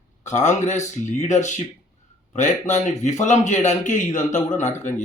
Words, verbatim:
Congress leadership ప్రయత్నాన్ని విఫలం చేయడానికే ఇదంతా కూడా నాటకం